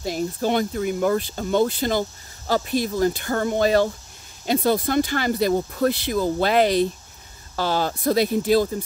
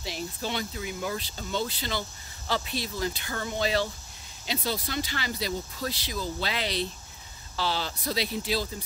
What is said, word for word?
things, going through emotion, emotional upheaval and turmoil. And so sometimes they will push you away uh, so they can deal with themselves.